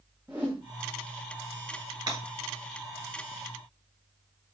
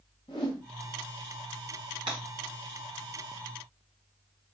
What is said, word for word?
(no speech)